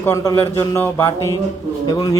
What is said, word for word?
কন্ট্রোলের জন্য বাটি এবং